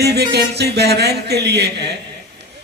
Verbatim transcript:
Vacancy Bahrain के लिए है।